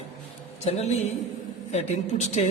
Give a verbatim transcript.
Generally, at input stage,